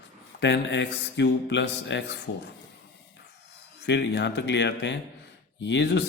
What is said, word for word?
Ten x cube plus x four. फिर यहाँ तक ले आते हैं, ये जो